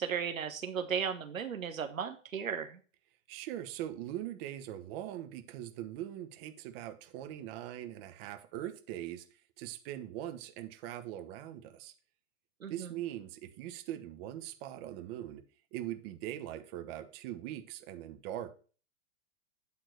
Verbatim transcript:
considering a single day on the moon is a month here. Sure. So lunar days are long because the moon takes about twenty-nine and a half Earth days to spin once and travel around us. This Hmm. means if you stood in one spot on the moon, it would be daylight for about two weeks and then dark.